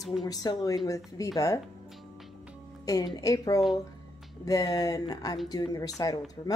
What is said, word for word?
when we're soloing with Viva in April, then I'm doing the recital with Ramona.